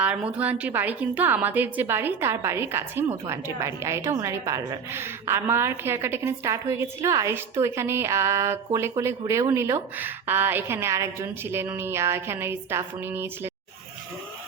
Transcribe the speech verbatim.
আর মধু আন্টির বাড়ি কিন্তু আমাদের যে বাড়ি তার বাড়ির কাছেই মধু আন্টির বাড়ি, আর এটা ওনারই পার্লার। আমার হেয়ার কাট এখানে স্টার্ট হয়ে গেছিলো। আরিশ তো এখানে কোলে কোলে ঘুরেও নিল। এখানে আর একজন ছিলেন, উনি এখানে স্টাফ উনি নিয়েছিলেন।